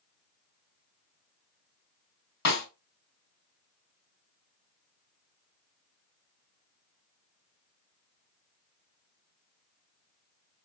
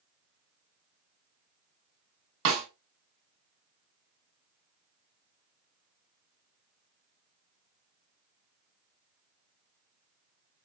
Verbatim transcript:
(no speech)